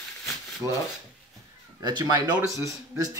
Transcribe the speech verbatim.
gloves that you might notice is this